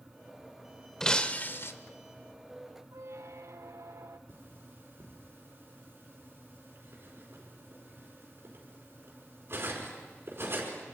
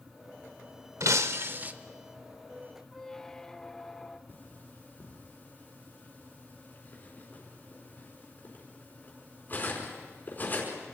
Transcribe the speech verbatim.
(no speech)